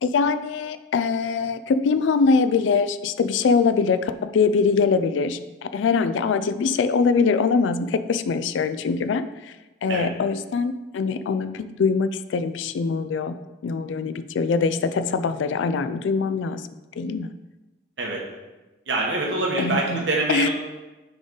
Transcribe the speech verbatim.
Yani, eee, köpeğim havlayabilir, işte, bir şey olabilir, kapıya biri gelebilir. He herhangi acil bir şey olabilir, olamaz mı? Tek başıma yaşıyorum çünkü ben. Eee, o Evet. yüzden, hani, onu pek duymak isterim bir şey mi oluyor, ne oluyor, ne bitiyor ya da, işte, te sabahları alarmı duymam lazım, değil mi? Evet. Yani, evet, olabilir. Belki bir denemeyi